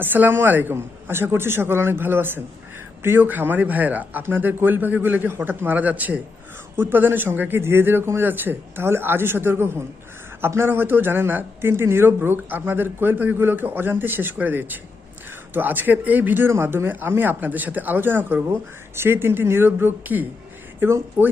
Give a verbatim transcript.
আসসালামু আলাইকুম। আশা করছি সকল অনেক ভালো আছেন। প্রিয় খামারি ভাইয়েরা, আপনাদের কোয়েল পাখিগুলোকে হঠাৎ মারা যাচ্ছে, উৎপাদনের সংখ্যা কি ধীরে ধীরে কমে যাচ্ছে? তাহলে আজই সতর্ক হন। আপনারা হয়তো জানেন না, তিনটি নীরব রোগ আপনাদের কোয়েল পাখিগুলোকে অজান্তে শেষ করে দিচ্ছে। তো আজকের এই ভিডিওর মাধ্যমে আমি আপনাদের সাথে আলোচনা করব সেই তিনটি নীরব রোগ কী এবং ওই